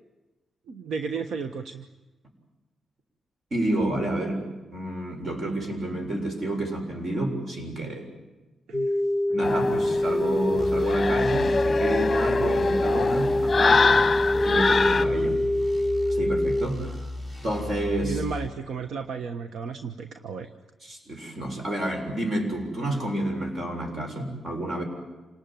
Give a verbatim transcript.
de que tiene fallo el coche. Y digo, vale, a ver, mm, yo creo que simplemente el testigo que se ha encendido sin querer. Nada, pues salgo, salgo a la calle, no sé qué, nada, por la ventana, y me encuentro con ella. Sí, perfecto. Entonces... Viviendo en Valencia y comerte la paella del Mercadona es un pecado, eh. No sé, a ver, a ver, dime tú, ¿tú no has comido en el Mercadona acaso alguna vez?